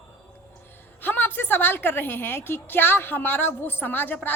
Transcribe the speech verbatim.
हम आपसे सवाल कर रहे हैं कि क्या हमारा वो समाज अपराध